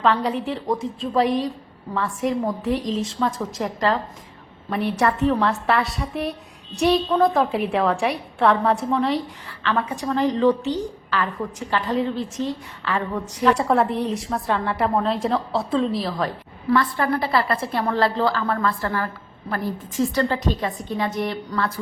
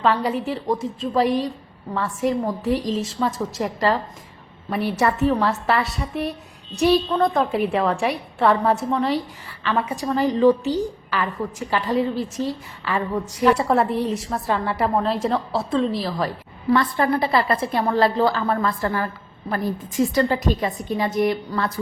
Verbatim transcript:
বাঙালিদের ঐতিহ্যবাহী মাছের মধ্যে ইলিশ মাছ হচ্ছে একটা মানে জাতীয় মাছ, তার সাথে যে কোনো তরকারি দেওয়া যায়। তার মাঝে মনে হয় আমার কাছে মনে হয় লতি আর হচ্ছে কাঁঠালের বিচি আর হচ্ছে কাঁচা কলা দিয়ে ইলিশ মাছ রান্নাটা মনে হয় যেন অতুলনীয় হয়। মাছ রান্নাটা কার কাছে কেমন লাগলো, আমার মাছ রান্নার মানে সিস্টেমটা ঠিক আছে কিনা, যে মাছ